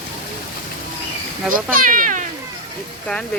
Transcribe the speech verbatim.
Nggak apa-apa. Ikan